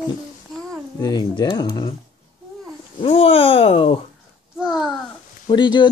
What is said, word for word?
Laying down, huh? Yeah. Whoa! Whoa! What are you doing?